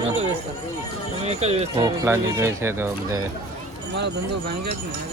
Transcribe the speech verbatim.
ભૂખ લાગી ગઈ છે તો બધે મારો ધંધો ભાંગે જ ને